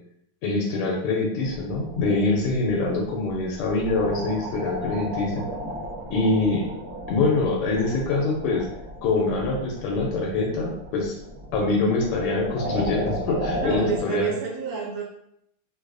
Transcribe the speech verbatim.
el historial crediticio, ¿no? De irse generando como esa vida o ese historial crediticio. Y bueno, en ese caso, pues, como me van a prestar la tarjeta, pues a mí no me estarían construyendo el Claro, les historial. estarías ayudando.